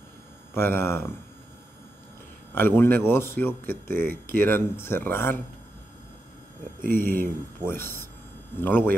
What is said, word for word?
para algún negocio que te quieran cerrar y pues no lo voy a